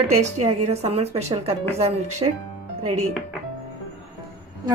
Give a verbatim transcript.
ಟೇಸ್ಟಿಯಾಗಿರೋ summer special ಕರ್ಬೂಜ milk shake ready.